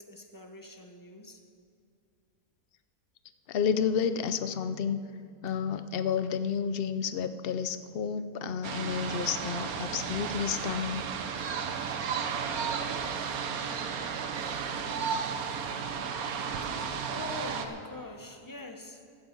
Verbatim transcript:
exploration news? A little bit. I saw something uh, about the new James Webb Telescope uh, images are absolutely stunning. Oh my gosh, yes.